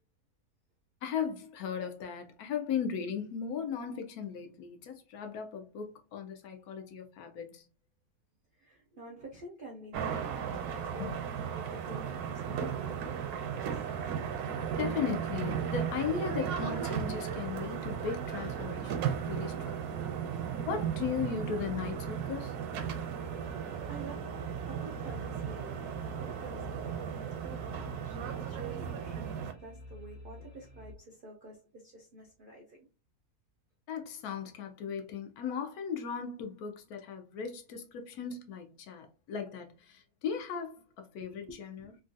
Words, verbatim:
I have heard of that. I have been reading more nonfiction lately. Just wrapped up a book on the psychology of habits. Nonfiction can be fascinating, especially when it examines how human behaviors Definitely. The idea that small changes can lead to big transformations really struck me. What drew you to the night circus? I love how it atmosphere focused on experimentation and social interaction. Plus, the way author describes the circus is just mesmerizing. That sounds captivating. I'm often drawn to books that have rich descriptions like chat like that. Do you have a favorite genre?